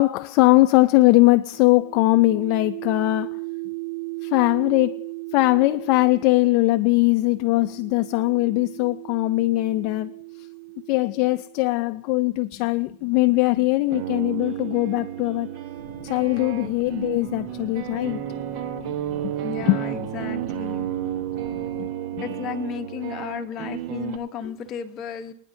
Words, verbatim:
Songs also very much so calming, like uh, favorite favorite fairy tale lullabies. It was the song will be so calming, and uh, if we are just uh, going to child when we are hearing, we can able to go back to our childhood he- days. Actually, right? Yeah, exactly. It's like making our life feel more comfortable